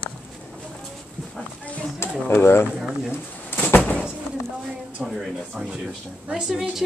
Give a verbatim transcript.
Hello. Tony Ray, nice to meet you. Nice to meet you.